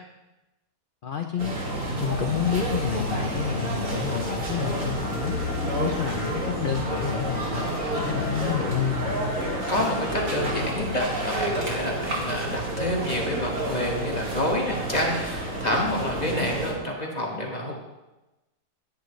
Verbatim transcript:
Có chứ, mình cũng muốn biết về bạn mình sẽ có một đối với làm cái cách đơn giản để mình có một cái cách đơn giản nhất đó là bạn có thể là bạn đặt thêm nhiều cái vật mềm như là gối nè, chăn, thảm hoặc là ghế nệm đó trong cái phòng để mà hút